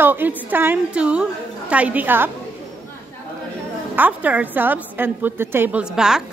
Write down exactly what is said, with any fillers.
So it's time to tidy up after ourselves and put the tables back.